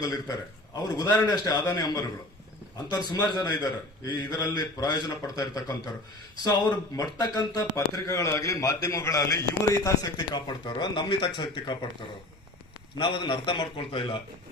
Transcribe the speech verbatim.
ಇರ್ತಾರೆ. ಅವರು ಉದಾಹರಣೆ ಅಷ್ಟೇ, ಅದಾನಿ ಅಂಬಾನಿಗಳು ಅಂತವ್ರು ಸುಮಾರು ಜನ ಇದ್ದಾರೆ ಈ ಇದರಲ್ಲಿ ಪ್ರಯೋಜನ ಪಡ್ತಾ ಇರ್ತಕ್ಕಂಥವ್ರು. ಸೊ ಅವ್ರು ಮಾಡ್ತಕ್ಕಂಥ ಪತ್ರಿಕೆಗಳಾಗ್ಲಿ ಮಾಧ್ಯಮಗಳಾಗ್ಲಿ ಇವ್ರ ಹಿತಾಸಕ್ತಿ ಕಾಪಾಡ್ತಾರೋ ನಮ್ಮ ಹಿತಾಸಕ್ತಿ ಕಾಪಾಡ್ತಾರೋ ನಾವು ಅದನ್ನ ಅರ್ಥ ಮಾಡ್ಕೊಳ್ತಾ ಇಲ್ಲ.